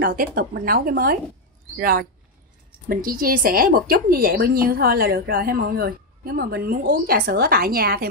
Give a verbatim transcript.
đầu tiếp tục mình nấu cái mới. Rồi mình chỉ chia sẻ một chút như vậy bao nhiêu thôi là được rồi ha mọi người. Nếu mà mình muốn uống trà sữa tại nhà thì